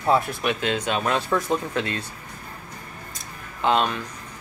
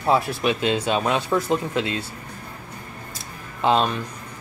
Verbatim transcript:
cautious with is uh, when I was first looking for these, um,